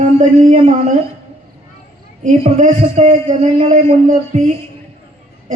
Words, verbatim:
അഭിനന്ദനീയമാണ്. ഈ പ്രദേശത്തെ ജനങ്ങളെ മുൻനിർത്തി